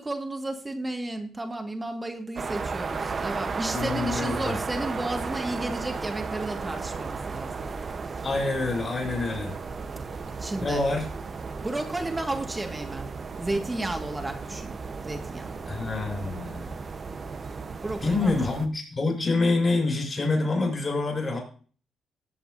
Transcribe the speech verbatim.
kolunuza silmeyin. Tamam, İmam Bayıldı'yı seçiyoruz. Devam. İş senin, işin zor. Senin boğazına iyi gelecek yemekleri de tartışmamız lazım. Aynen öyle, aynen öyle. Şimdi ne var? Brokoli mi, havuç yemeği mi? Zeytinyağlı olarak düşün. Zeytinyağlı. Ha. Brokoli. Bilmiyorum, havuç, havuç yemeği neymiş hiç yemedim ama güzel olabilir ha.